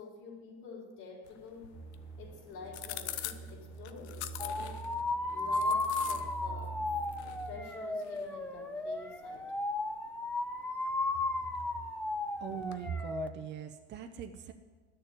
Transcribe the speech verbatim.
so few people dare to go. It's like uh, it keeps exploring, despite lots of uh, treasures hidden in that place site. Oh my god, yes, that's exactly.